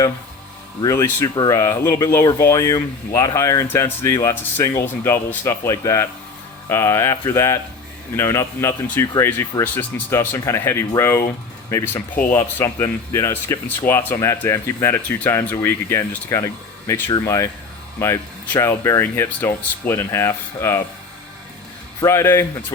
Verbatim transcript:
Really super, uh, a little bit lower volume, a lot higher intensity, lots of singles and doubles, stuff like that. Uh, after that, you know, not, nothing too crazy for assistant stuff, some kind of heavy row, maybe some pull-ups, something, you know, skipping squats on that day. I'm keeping that at two times a week, again, just to kind of make sure my, my childbearing hips don't split in half. Uh, Friday, that's